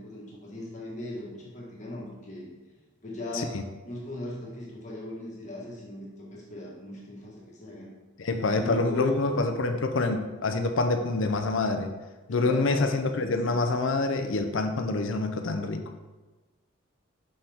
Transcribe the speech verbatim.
pues de mucha paciencia también de ellos, mucha práctica, ¿no? Porque pues ya Sí. no es como darse tan que si tú fallas vuelves y la haces, sino que te toca esperar mucho tiempo hasta que se hagan. Epa, epa, lo, lo mismo me pasa, por ejemplo, con el, haciendo pan de, de masa madre. Duré un mes haciendo crecer una masa madre y el pan cuando lo hice no me quedó tan rico.